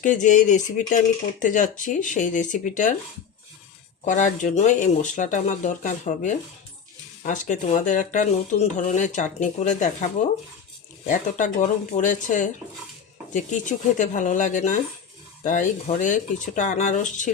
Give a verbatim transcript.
কে যে রেসিপিটা আমি করতে যাচ্ছি সেই রেসিপিটার করার জন্য এই মশলাটা আমার দরকার হবে। আজকে তোমাদের একটা নতুন ধরনের চাটনি করে দেখাবো। এতটা গরম পড়েছে যে কিছু খেতে ভালো লাগে না, তাই ঘরে কিছুটা আনারস ছিল,